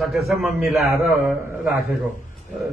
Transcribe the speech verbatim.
सकेसम्म मिलाएर राखेको